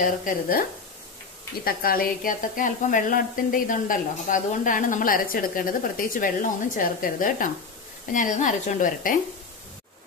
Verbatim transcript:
ചേർക്കരുത്. ഈ തക്കാളിക്കകത്തൊക്കെ അല്പം വെള്ളത്തിന്റെ ഇതുണ്ടല്ലോ, അപ്പൊ അതുകൊണ്ടാണ് നമ്മൾ അരച്ചെടുക്കേണ്ടത്. പ്രത്യേകിച്ച് വെള്ളം ഒന്നും ചേർക്കരുത് കേട്ടോ. അപ്പൊ ഞാനിതൊന്ന് അരച്ചോണ്ട് വരട്ടെ.